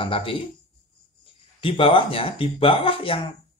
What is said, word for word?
tadi di bawahnya, di bawah yang